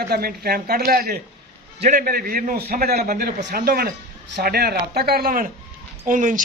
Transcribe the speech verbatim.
ਦਾ minute time ਕੱਢ ਲਿਆ ਜੇ ਜਿਹੜੇ ਮੇਰੇ ਵੀਰ ਨੂੰ ਸਮਝ ਵਾਲੇ ਬੰਦੇ ਨੂੰ ਪਸੰਦ ਹੋਵਣ ਸਾਡੇ ਨਾਲ ਰਾਬਤਾ ਕਰ ਲਵਣ ਉਹਨੂੰ